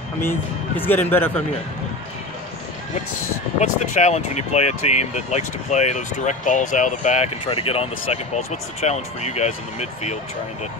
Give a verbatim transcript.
I mean, it's getting better from here. What's what's the challenge when you play a team that likes to play those direct balls out of the back and try to get on the second balls? What's the challenge for you guys in the midfield trying to